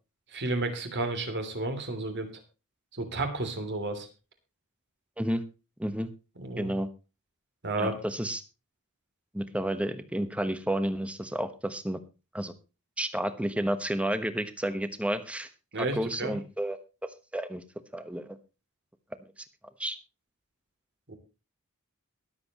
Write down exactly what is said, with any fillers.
viele mexikanische Restaurants und so gibt. So Tacos und sowas. Mhm, mhm, genau. Ja, Ja, das ist mittlerweile in Kalifornien ist das auch das, also staatliche Nationalgericht, sage ich jetzt mal, echt, Tacos okay. und äh, das ist ja eigentlich total, äh, total mexikanisch.